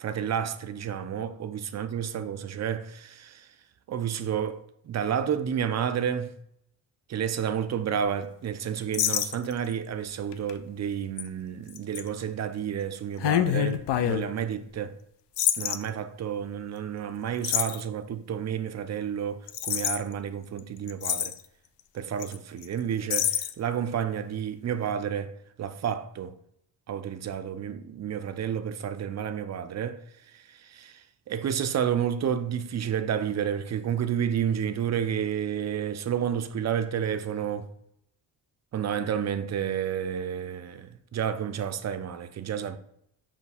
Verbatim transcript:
fratellastri, diciamo, ho vissuto anche questa cosa, cioè ho vissuto dal lato di mia madre, che lei è stata molto brava, nel senso che nonostante magari avesse avuto dei, mh, delle cose da dire su mio Handheld padre, non le ha Pile. mai dette, non ha mai fatto, non, non- non ha mai usato soprattutto me e mio fratello come arma nei confronti di mio padre per farlo soffrire. Invece la compagna di mio padre l'ha fatto, ha utilizzato mio, mio fratello per fare del male a mio padre. E questo è stato molto difficile da vivere perché comunque tu vedi un genitore che solo quando squillava il telefono fondamentalmente già cominciava a stare male, che già sa-